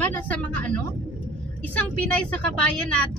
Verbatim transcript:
Para sa mga ano, isang Pinay sa kabayan natin.